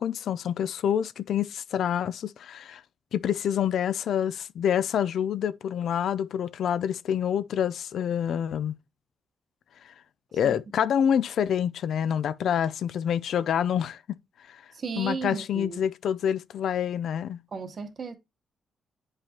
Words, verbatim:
condição, são pessoas que têm esses traços, que precisam dessas, dessa ajuda, por um lado, por outro lado, eles têm outras. ãh, eh, cada um é diferente, né? Não dá para simplesmente jogar num- numa Sim, caixinha e sim, dizer que todos eles tu vai, né? com certeza.